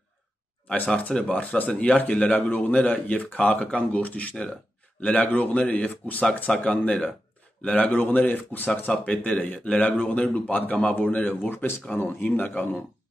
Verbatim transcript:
Այս հարցերը բարձրացան իհարկե լրագրողները եւ քաղաքական գործիչները, լրագրողները եւ կուսակցականները, լրագրողները եւ կուսակցապետերը, լրագրողներն ու պատգամավորները որպես կանոն հիմնականում